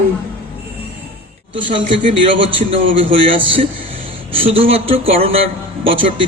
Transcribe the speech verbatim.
সাল থেকে নিরবচ্ছিন্নভাবে হয়ে আসছে, শুধুমাত্র করোনার বছরটি